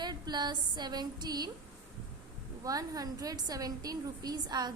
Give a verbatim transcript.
plus seventeen, one hundred seventeen rupees uh